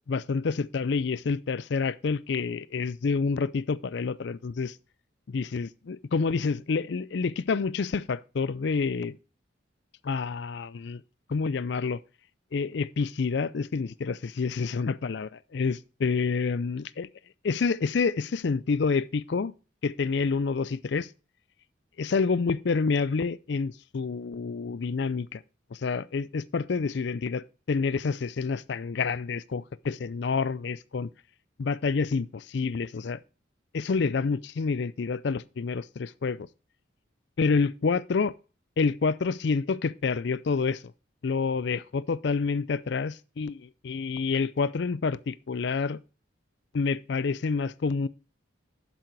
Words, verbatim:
bastante aceptable y es el tercer acto el que es de un ratito para el otro. Entonces, dices, como dices, le, le- le quita mucho ese factor de, ah, ¿cómo llamarlo? Eh, epicidad, es que ni siquiera sé si esa es una palabra. Este, mm, eh, ese, ese, ese sentido épico que tenía el uno, dos y tres es algo muy permeable en su dinámica. O sea, es, es parte de su identidad tener esas escenas tan grandes, con jefes enormes, con batallas imposibles. O sea, eso le da muchísima identidad a los primeros tres juegos. Pero el cuatro, el cuatro siento que perdió todo eso. Lo dejó totalmente atrás y, y el cuatro en particular me parece más como